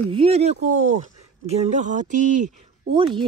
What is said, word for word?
ये देखो गेंडा हाथी और ये